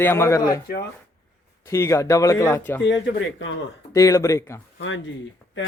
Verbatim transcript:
ਤੇ ਮਗਰ ਲੈ ਠੀਕ ਆ, ਡਬਲ ਕਲਚ ਆ, ਤੇਲ ਚ ਬ੍ਰੇਕਾਂ ਵਾ, ਤੇਲ ਬ੍ਰੇਕਾਂ ਹਾਂਜੀ।